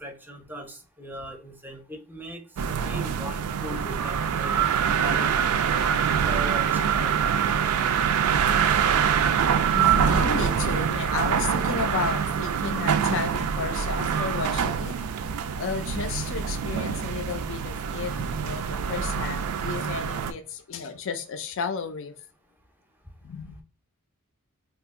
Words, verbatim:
fraction that's uh, insane. It makes me want to become more Me too. I was thinking about making a tiny course after watching it, uh, just to experience a little bit of it, you know, firsthand, even if it's, you know, just a shallow reef.